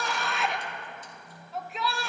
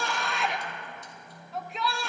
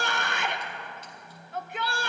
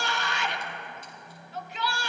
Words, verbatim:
God! Oh, God!